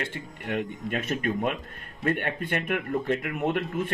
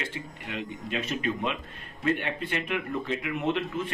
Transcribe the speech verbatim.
gastric uh, junction tumor with epicenter located more than two